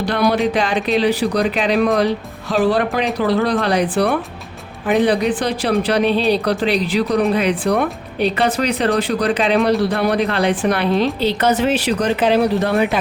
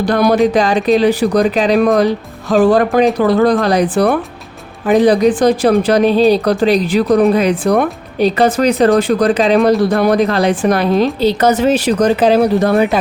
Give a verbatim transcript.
दुधामध्ये तयार केलेलं शुगर कॅरेमल हळूवारपणे थोडं थोडं घालायचं आणि लगेच चमच्याने हे एकत्र एकजीव करून घ्यायचं। एकाच वेळी सर्व शुगर कॅरेमल दुधामध्ये घालायचं नाही। एकाच वेळी शुगर कॅरेमल दुधामध्ये